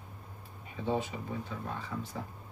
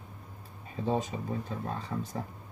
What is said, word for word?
حداشر بوينت أربعة خمسة